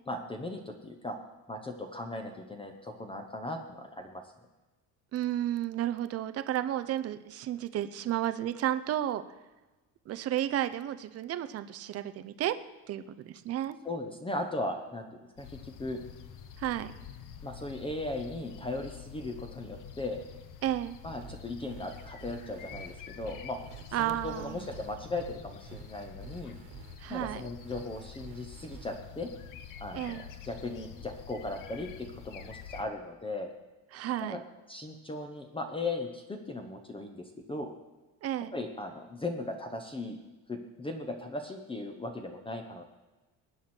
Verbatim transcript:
まあ、デメリットっていうか、まあ、ちょっと考えなきゃいけないとこなのかなっていうのはありますね。うーん、なるほど。だからもう全部信じてしまわずに、ちゃんとまそれ以外でも自分でもちゃんと調べてみてっていうことですね。そうですね。あとは、なんていうんですか、結局、はい。まあ、そういう エーアイ に頼りすぎることによって、ええ。まあ、ちょっと意見が偏っちゃうじゃないですけど、まあ、その情報がもしかしたら間違えてるかもしれないのに、なんかはい。その情報を信じすぎちゃって、あの、ええ。逆に逆効果だったりっていうことももしかしたらあるので、なんかはい。慎重に、まあ、エーアイ に聞くっていうのももちろんいいんですけど、ええ。やっぱりあの全部が正しいく全部が正しいっていうわけでもないか